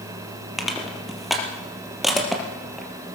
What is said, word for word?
(no speech)